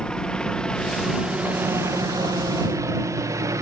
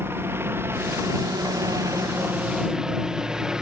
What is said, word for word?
(no speech)